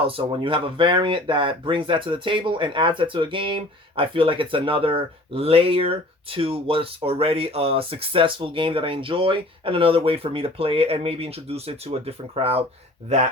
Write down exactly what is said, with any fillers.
So when you have a variant that brings that to the table and adds that to a game, I feel like it's another layer to what's already a successful game that I enjoy, and another way for me to play it and maybe introduce it to a different crowd that